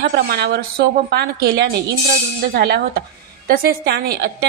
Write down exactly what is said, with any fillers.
प्रमाणावर सोमपान केल्याने इंद्र धुंद झाला होता. तसेच त्याने अत्यंत